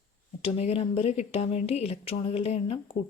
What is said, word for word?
അറ്റോമിക number കിട്ടാൻ വേണ്ടി ഇലക്ട്രോണുകളുടെ എണ്ണം കൂട്ടുക.